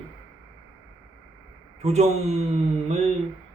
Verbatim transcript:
교정을